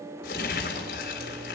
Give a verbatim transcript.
(no speech)